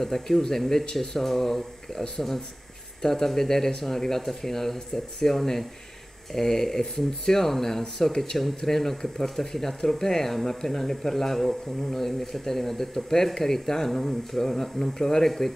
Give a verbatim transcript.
Da chiusa invece so, sono stata a vedere, sono arrivata fino alla stazione e, e funziona, so che c'è un treno che porta fino a Tropea, ma appena ne parlavo con uno dei miei fratelli mi ha detto per carità non, prov non provare quei